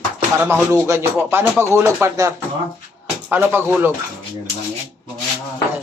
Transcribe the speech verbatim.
Para mahulugan nyo po. Paano paghulog, partner? Ha? Paano paghulog? Yan lang yan.